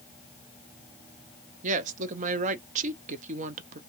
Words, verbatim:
Yes, look at my right cheek if you want to